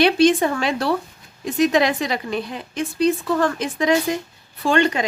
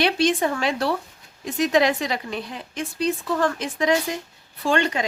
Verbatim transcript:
ये पीस हमें दो इसी तरह से रखने हैं। इस पीस को हम इस तरह से फोल्ड करें।